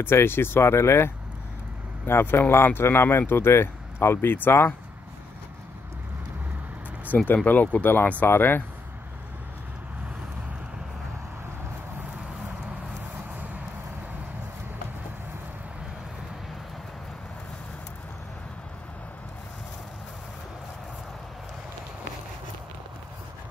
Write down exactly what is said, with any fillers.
Ți-a ieșit soarele. Ne aflăm la antrenamentul de Albița. Suntem pe locul de lansare.